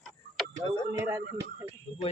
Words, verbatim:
Jauh nih Raden.